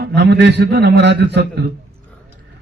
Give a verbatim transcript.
ನಮ್ಮ ದೇಶದ್ದು ನಮ್ಮ ರಾಜ್ಯದ ಸತ್ತು